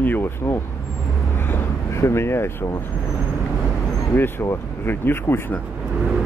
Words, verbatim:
Ну, все меняется у нас. Весело жить, не скучно.